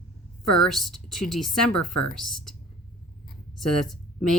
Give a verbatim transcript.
first to December first. So that's May